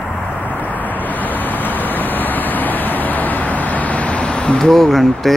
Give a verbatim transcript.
दो घंटे